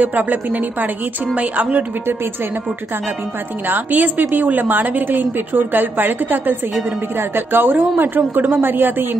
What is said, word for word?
பிரபல பின்னணி பாடகி சின்மை அவங்களோட ட்விட்டர் பேஜ்ல என்ன போட்டிருக்காங்க அப்படின்னு பாத்தீங்கன்னா, பிஎஸ்பிபி உள்ள மாணவர்களின் பெற்றோர்கள் வழக்கு தாக்கல் செய்ய விரும்புகிறார்கள். கௌரவம் மற்றும் குடும்ப மரியாதை